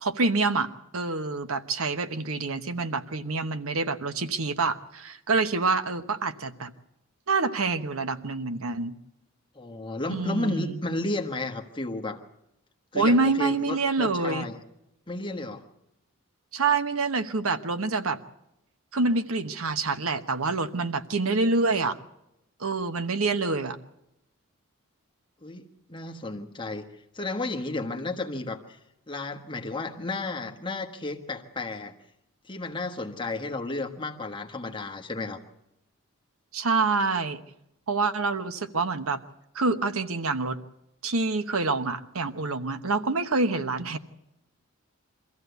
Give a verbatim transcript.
เขาพรีเมียมอะ เออ แบบใช้แบบ ingredient ที่มันแบบพรีเมียม มันไม่ได้แบบรสชีป ๆ อะ ก็เลยคิดว่า เออ ก็อาจจะแบบ น่าจะแพงอยู่ระดับหนึ่งเหมือนกัน อ๋อ แล้อว ืแล้วมัน ม มันเลี่ยนไหมอะครับ? ฟีลแบบ คโอือ๊ย ไมยังโอ่ เค ไม่ ไม่รเส ลี่ยนเลรสชาย ติ ไม่เลี่ยนเลยเหรอ? ใช่ ไม่เลี่ยนเลย คือแบบรสมันจะแบบ คือมันมีกลิ่นชาชัดแหละ แต่ว่ารสมันแบบกินได้เรื่อย ๆ อะ เออ มันไม่เลี่ยนเลยอะ เฮ้ย น่าสนใจ แสดงว่าอย่างงี้เดี๋ยวมันน่าจะมีแบบร้าน หมายถึงว่าหน้า หน้าเค้กแปลก ๆ ที่มันน่าสนใจให้เราเลือกมากกว่าร้านธรรมดาใช่ไหมครับ? ใช่ เพราะว่าเรารู้สึกว่าเหมือนแบบ คือเอาจริง ๆ อย่างรสที่เคยลองอะ อย่างอูหลงอะ เราก็ไม่เคยเห็นร้าน ไหน